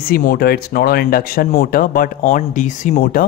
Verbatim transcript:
D C motor. It's not on induction motor but on D C motor.